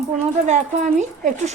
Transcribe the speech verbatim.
সম্পূর্ণটা দেখো আমি একটু